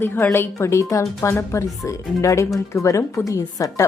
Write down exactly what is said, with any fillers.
பிடித்தால் பணப்பரிசு நடைமுறைக்கு வரும் புதிய சட்டம்.